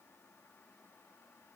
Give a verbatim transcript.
(no speech)